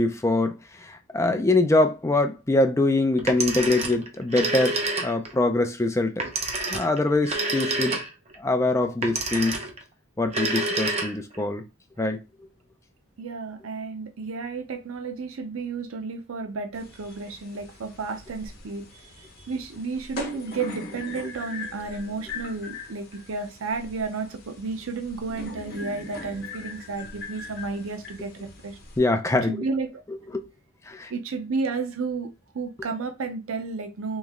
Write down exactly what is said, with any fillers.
before uh, any job what we are doing we can integrate with better uh, progress result. Otherwise we should aware of these things what we discussed in this call, right? Yeah, and A I technology should be used only for better progression, like for fast and speed. We, sh- we shouldn't get dependent on our emotional, like if we are sad, we are not supposed, we shouldn't go and tell A I that I'm feeling sad, give me some ideas to get refreshed. Yeah, It should correct. be like, it should be us who who come up and tell like, no,